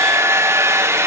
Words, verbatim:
(no speech)